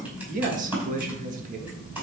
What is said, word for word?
Yes, Glacier hesitated.